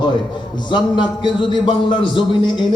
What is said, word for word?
হয় জান্নাতকে যদি বাংলার জমিনে